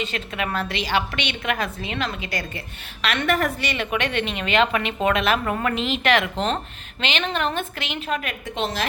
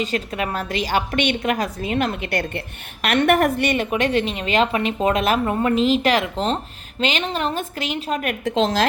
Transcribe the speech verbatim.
இருக்கிற மாதிரி அப்படி இருக்கிற ஹஸ்லியும் நம்மக்கிட்ட இருக்குது. அந்த ஹஸ்லியில் கூட இது நீங்கள் வியா பண்ணி போடலாம். ரொம்ப நீட்டாக இருக்கும். வேணுங்கிறவங்க ஸ்க்ரீன்ஷாட் எடுத்துக்கோங்க.